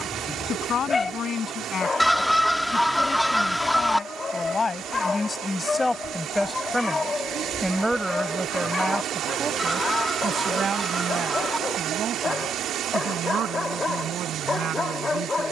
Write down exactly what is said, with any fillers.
To prod his brain to action, to put it in the fight for life against these self-confessed criminals and murderers with their mask of culture who surrounded him now. He wanted to do murder was no more than a matter of weakness.